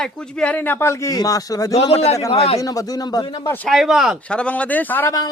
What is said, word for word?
কুচবিহারি নেপাল গির মাশাআল্লাহ ভাই দুই নম্বর দেখান ভাই দুই নম্বর দুই নম্বর দুই নম্বর শাহিওয়াল সারা বাংলাদেশ সারা